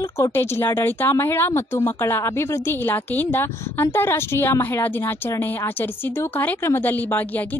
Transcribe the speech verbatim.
ಕೋಟೆ ಜಿಲ್ಲಾಡಳಿತ ಮಹಿಳಾ ಮತ್ತು ಮಕ್ಕಳ ಅಭಿವೃದ್ಧಿ ಇಲಾಖೆಯಿಂದ ಅಂತಾರಾಷ್ಟ್ರೀಯ ಮಹಿಳಾ ದಿನಾಚರಣೆ ಆಚರಿಸಿದ್ದು, ಕಾರ್ಯಕ್ರಮದಲ್ಲಿ ಭಾಗಿಯಾಗಿದ್ದ